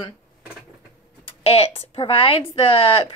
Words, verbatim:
It provides the